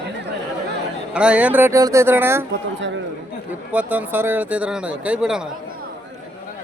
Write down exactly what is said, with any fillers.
ಅಣ್ಣ ಏನು ರೇಟ್ ಹೇಳ್ತಾ ಇದ್ರಣ್ಣ? ಇಪ್ಪತ್ತೊಂದು ಸಾವಿರ ಹೇಳ್ತಿದ್ರಣ್ಣ. ಕೈ ಬಿಡೋಣ.